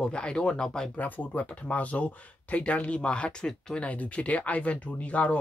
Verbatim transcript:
ဗျာအဲ့တော့နောက်ပိုင်း Brentford အတွက်ပထမဆုံးထိပ်တန်းလီမှာ hat-trick သွင်းနိုင်သူဖြစ်တဲ့ Ivan Toney ကတော့